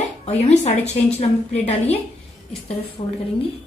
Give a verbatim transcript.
और ये हमें साढ़े छह इंच लंबी प्लेट डाली है, इस तरह फोल्ड करेंगे